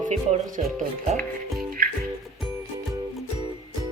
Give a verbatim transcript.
Coffee powder ചേർത്ത് കൊടുക്കാം.